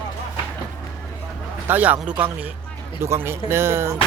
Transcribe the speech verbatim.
เต้าหยองดูกล้องนี้ดูกล้องนี้หนึ่ง